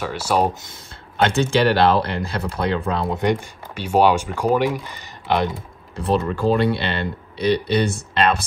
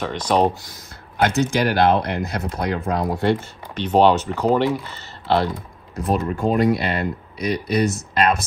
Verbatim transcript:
So I did get it out and have a play around with it before I was recording, uh, before the recording, and it is absolutely